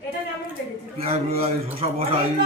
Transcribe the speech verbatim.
এটা কেমন লেগেছে? পেঁয়াজ শসা বসা